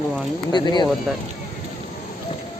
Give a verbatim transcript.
ஒருத்தர்